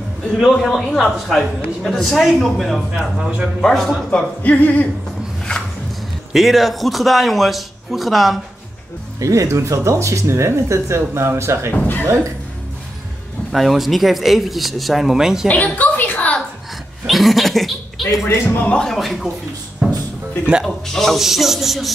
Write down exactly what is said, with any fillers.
Dus je wil ook helemaal in laten schuiven. Ja, dat zei ik nog, Menno. Ja, maar we zijn niet. Waar is het stopcontact? Hier, hier, hier. Heren, goed gedaan jongens. Goed gedaan. Jullie doen veel dansjes nu hè, met het uh, opname, zag ik. Leuk. Nou jongens, Niek heeft eventjes zijn momentje. Ik heb koffie gehad. Nee, voor deze man mag helemaal geen koffie. Nee. Oh, oh, stil, stil, stil.